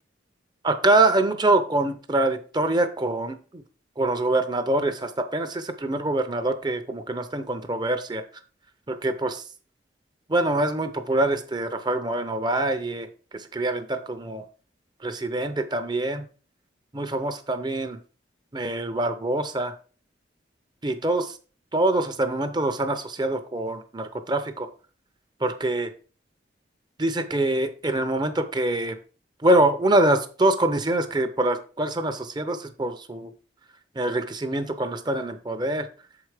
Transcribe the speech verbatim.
Acá hay mucho contradictoria con, con los gobernadores, hasta apenas ese primer gobernador que como que no está en controversia, porque pues, bueno, es muy popular este Rafael Moreno Valle, que se quería aventar como presidente también, muy famoso también el Barbosa, y todos, todos hasta el momento los han asociado con narcotráfico, porque dice que en el momento que, bueno, una de las dos condiciones que por las cuales son asociados es por su enriquecimiento cuando están en el poder.